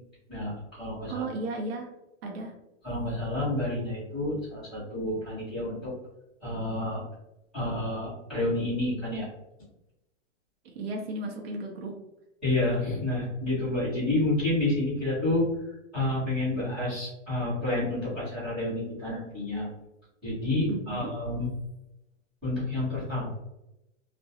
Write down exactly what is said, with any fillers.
Nah, kalau nggak Oh, salah iya iya, ada. kalau nggak salah Mbak Rina itu salah satu panitia untuk eh eh, reuni ini kan ya. Iya sih, dimasukin ke grup. Iya, nah gitu Mbak. Jadi mungkin di sini kita tuh eh, pengen bahas eh, plan untuk acara reuni kita nantinya. Jadi Mhm. em, untuk yang pertama